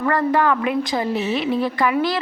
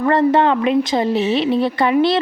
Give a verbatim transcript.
அவ்வளோதான் அப்படின்னு சொல்லி நீங்கள் கண்ணீர்